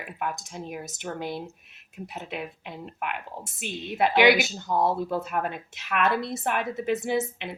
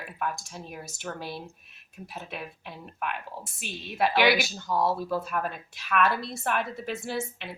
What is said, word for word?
in five to ten years to remain competitive and viable. See that Very Elevation good. Hall, we both have an academy side of the business and an